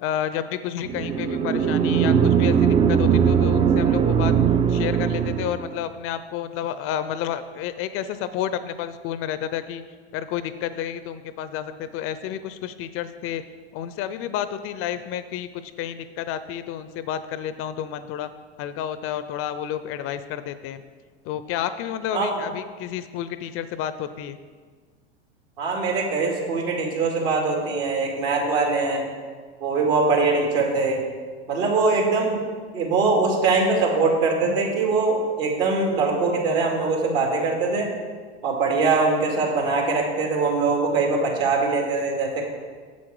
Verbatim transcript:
अ, जब भी कुछ भी कहीं पे भी परेशानी या कुछ भी ऐसी दिक्कत होती तो, तो उनसे हम लोग वो बात शेयर कर लेते थे और मतलब अपने आप को मतलब अ, मतलब ए, एक ऐसा सपोर्ट अपने पास स्कूल में रहता था कि अगर कोई दिक्कत लगेगी तो उनके पास जा सकते हैं। तो ऐसे भी कुछ कुछ टीचर्स थे, उनसे अभी भी बात होती है लाइफ में कि कुछ कहीं दिक्कत आती है तो उनसे बात कर लेता हूँ तो मन थोड़ा हल्का होता है और थोड़ा वो लोग एडवाइस कर देते हैं। तो क्या आपकी भी मतलब अभी अभी हाँ किसी स्कूल के टीचर से बात होती है? हाँ, मेरे कई स्कूल के टीचरों से बात होती है। एक मैथ वाले हैं, वो भी बहुत बढ़िया टीचर थे। मतलब वो एकदम, वो उस टाइम में सपोर्ट करते थे कि वो एकदम लड़कों की तरह हम लोगों से बातें करते थे और बढ़िया उनके साथ बना के रखते थे। वो हम लोगों को कई बार बचा भी लेते थे, जैसे